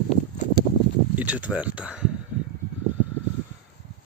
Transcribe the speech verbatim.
І четверта.